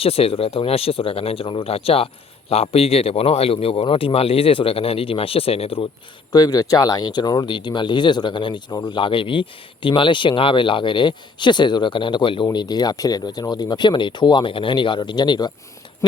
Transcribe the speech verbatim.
eightyဆိုတဲ့three hundred eightဆိုတဲ့ကဏ္ဍကျွန်တော်တို့ဒါကြာလာပေးခဲ့တယ်ပေါ့နော်အဲ့လိုမျိုးပေါ့နော်ဒီမှာfortyဆိုတဲ့ကဏ္ဍဒီဒီမှာeightyနဲ့သူတို့တွဲပြီးတော့ကြာလာရင်ကျွန်တော်တို့ဒီဒီမှာfortyဆိုတဲ့ကဏ္ဍဒီကျွန်တော်တို့လာခဲ့ပြီဒီမှာလည်းfifty-fiveပဲလာခဲ့တယ်eightyဆိုတဲ့ကဏ္ဍတစ်ခွက်လုံးနေသေးတာဖြစ်တဲ့အတွက်ကျွန်တော်ဒီမဖြစ်မနေထိုးရမယ်ကဏ္ဍတွေကတော့ဒီညနေတော့